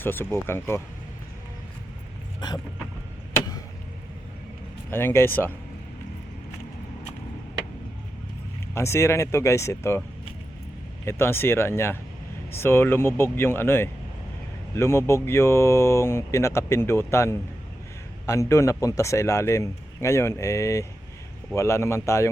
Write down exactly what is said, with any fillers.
Susubukan ko. Ayan guys, oh. Ang sira nito guys, ito. Ito ang sira niya. So lumubog yung ano eh. Lumubog yung pinakapindutan. Andun napunta sa ilalim. Ngayon eh wala naman tayong